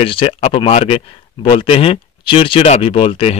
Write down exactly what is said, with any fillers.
जिसे अपमार्ग बोलते हैं, चिड़चिड़ा भी बोलते हैं।